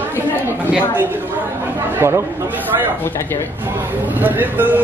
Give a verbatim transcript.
Quả đâu? Ôi chả chịu.